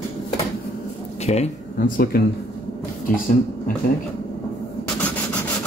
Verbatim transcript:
Okay, that's looking decent, I think.